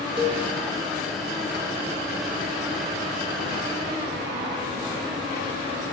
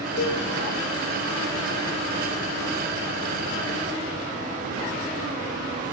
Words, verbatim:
(no speech)